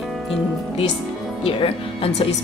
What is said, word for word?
in this year, and so it's